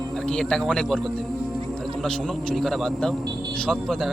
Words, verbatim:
আর কি এর টাকা অনেক বরকত দেবে। তাহলে তোমরা শোনো, চুরি করা বাদ দাও, সৎ পথে